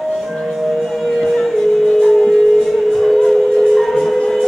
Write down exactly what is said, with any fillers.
(no speech)